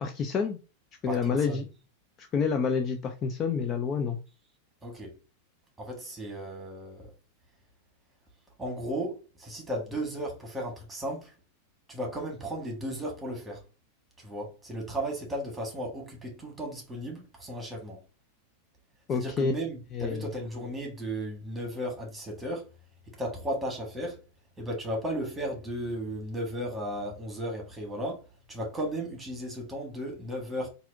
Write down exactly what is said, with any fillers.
Parkinson? Je connais la Parkinson. maladie. Je connais la maladie de Parkinson, mais la loi, non. Ok. En fait, c'est. euh, En gros, c'est si tu as deux heures pour faire un truc simple, tu vas quand même prendre les deux heures pour le faire. Tu vois? C'est le travail s'étale de façon à occuper tout le temps disponible pour son achèvement. C'est-à-dire Ok. que même, tu as vu, toi, tu as une journée de neuf heures à dix-sept heures et que tu as trois tâches à faire, et ben tu vas pas le faire de neuf heures à onze heures et après, voilà. Tu vas quand même utiliser ce temps de neuf heures